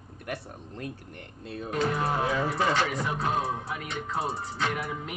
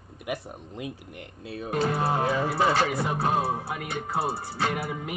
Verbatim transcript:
That's a link net, nigga. Oh, it's so cold. I need a coat made out of me.